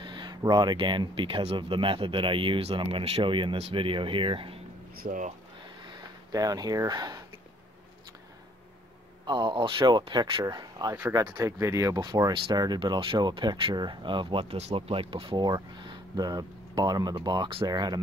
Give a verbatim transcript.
rod again because of the method that I use that I'm going to show you in this video here. So down here, I'll, I'll show a picture. I forgot to take video before I started, but I'll show a picture of what this looked like before. The bottom of the box there had a